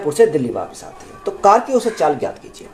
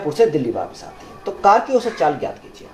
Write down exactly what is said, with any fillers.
से दिल्ली वापस आती है, तो कार की उसे चाल ज्ञात कीजिए।